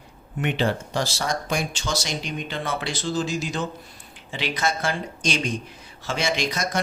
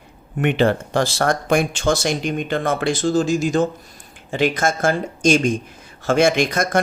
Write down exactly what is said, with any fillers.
Metre. તો સાત point છ સેન્ટીમીટરનો આપણે શું દોરી દીધો? રેખાખંડ એ બી. હવે આ રેખાખંડ